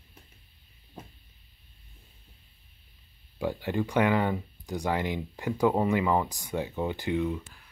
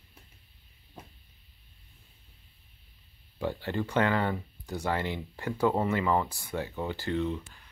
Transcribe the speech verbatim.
But I do plan on designing pinto only mounts that go to